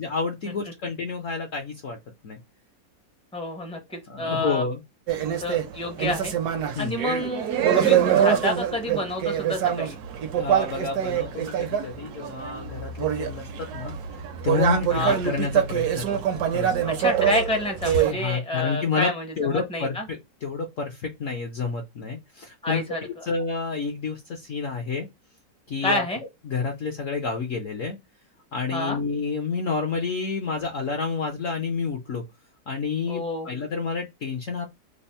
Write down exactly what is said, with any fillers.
म्हणजे आवडती गोष्ट कंटिन्यू खायला काहीच वाटत नाही. हो, हो. नक्कीच. अ, हो. En este, तुमचं योग्य en esta आहे. semana, आणि मग todos तुम्ही los खाता का que, कधी que, बनवतो que सुद्धा regresamos. सकाळी? ¿Y por cuál बघा esta, आपण esta hija? Por, por, ah, por hija de Lupita, que es una compañera de अच्छा, nosotros. ट्राय करण्याचा म्हणजे हां, कारण की अ, मला काय म्हणजे तेवढं जमत नाही का? परफेक्ट तेवढं परफेक्ट नाहीये, जमत नाही. पण आईसारखं. त्याचं एक दिवसचा सीन आहे, की काय आहे? घरातले सगळे गावी गेलेले हां. आणि मी नॉर्मली माझा अलार्म वाजला आणि मी उठलो आणि ओ. पहिलं तर मला टेन्शन